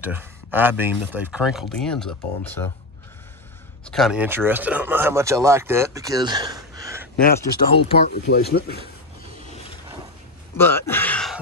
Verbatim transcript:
the I-beam that they've crinkled the ends up on, so it's kind of interesting. I don't know how much I like that because now it's just a whole part replacement. But